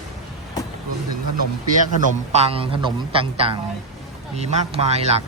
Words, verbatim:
รวมถึงขนมเปี๊ยะขนมปังขนมต่างๆมีมากมายหลาก